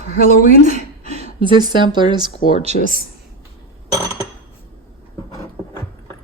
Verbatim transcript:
Halloween, this sampler is gorgeous.